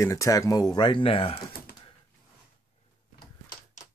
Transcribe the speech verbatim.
in attack mode right now.